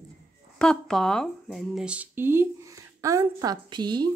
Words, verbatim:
Papa, met neige i, un tapis.